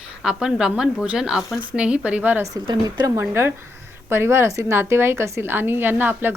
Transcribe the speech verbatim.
आपण ब्राह्मण भोजन, आपण स्नेही परिवार असतील तर मित्रमंडळ परिवार असतील, नातेवाईक असतील आणि यांना आपल्या